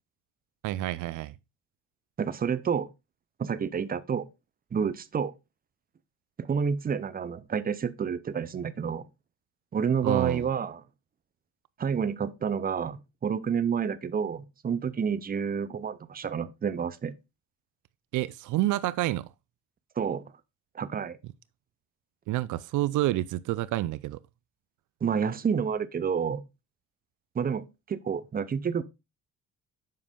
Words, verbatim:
はいはいはいはい。だからそれと、まあさっき言った板と、ブーツと、でこのみっつでなんかあの大体セットで売ってたりするんだけど、俺の場合うん。は、最後に買ったのがご、ろくねんまえだけど、その時にじゅうごまんとかしたかな。全部合わせて。え、そんな高いの？そう、高い。なんか想像よりずっと高いんだけど。まあ安いのもあるけど、まあでも結構、だから結局